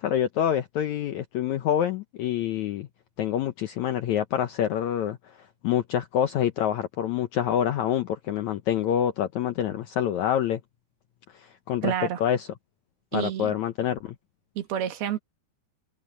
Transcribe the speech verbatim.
Claro, yo todavía estoy, estoy muy joven y tengo muchísima energía para hacer muchas cosas y trabajar por muchas horas aún, porque me mantengo, trato de mantenerme saludable con respecto Claro. a eso, para poder Y, mantenerme. y por ejemplo,